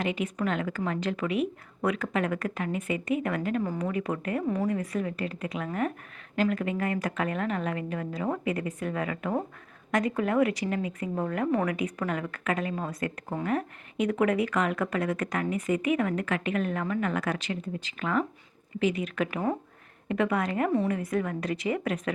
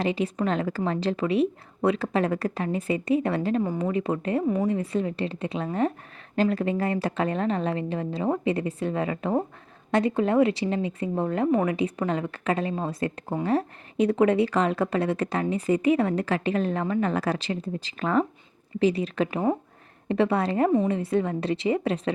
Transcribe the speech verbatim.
அரை டீஸ்பூன் அளவுக்கு மஞ்சள் பொடி, ஒரு கப் அளவுக்கு தண்ணி சேர்த்து இதை வந்து நம்ம மூடி போட்டு மூணு விசில் விட்டு எடுத்துக்கலாங்க. நம்மளுக்கு வெங்காயம் தக்காளியெல்லாம் நல்லா வெந்து வந்துடும். இப்போ இது விசில் வரட்டும். அதுக்குள்ளே ஒரு சின்ன மிக்சிங் பவுலில் மூணு டீஸ்பூன் அளவுக்கு கடலை மாவு சேர்த்துக்கோங்க. இது கூடவே கால் கப் அளவுக்கு தண்ணி சேர்த்து இதை வந்து கட்டிகள் இல்லாமல் நல்லா கரைச்சி எடுத்து வச்சுக்கலாம். இப்போ இது இருக்கட்டும். இப்போ பாருங்கள் மூணு விசில் வந்துருச்சு. ப்ரெஷர்